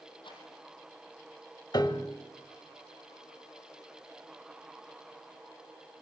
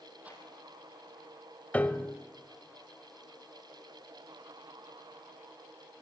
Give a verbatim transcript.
(no speech)